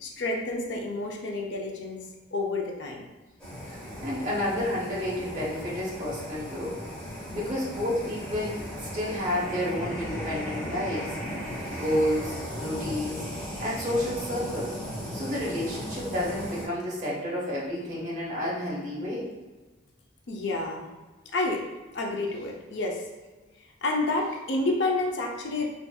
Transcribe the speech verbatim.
strengthens the emotional intelligence over the time. And another underrated benefit is personal growth because both people still have their own independent lives, goals, routines, and social circles. So the relationship doesn't become the center of everything in an unhealthy way. Yeah, I agree to it. Yes. And that independence actually